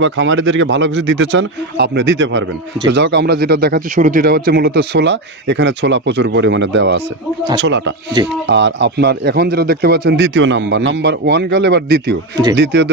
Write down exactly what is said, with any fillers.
বা খামারিদেরকে ভালো কিছু দিতে চান আপনি দিতে পারবেন। তো যাই হোক আমরা যেটা দেখাচ্ছি শুরুতে এটা হচ্ছে মূলত ছোলা, এখানে ছোলা প্রচুর পরিমাণে দেওয়া আছে ছোলাটা। আর আপনার এখন যেটা দেখতে পাচ্ছেন দ্বিতীয় নাম্বার নাম্বার ওয়ান গেল, এবার দ্বিতীয় দ্বিতীয়